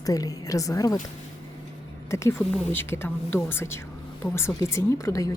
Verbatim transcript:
стилі резервит. Такі футболочки там досить по високій ціні продають.